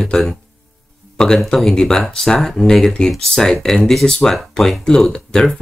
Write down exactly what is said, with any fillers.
Newton. Pag ganito, hindi ba? Sa negative side. And this is what? Point load. Therefore,